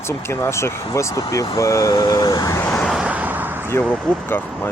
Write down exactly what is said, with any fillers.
Підсумки наших виступів в Єврокубках.